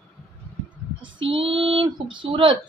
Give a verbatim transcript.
हसीन खूबसूरत